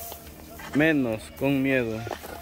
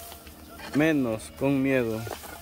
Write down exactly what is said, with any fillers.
Menos con miedo.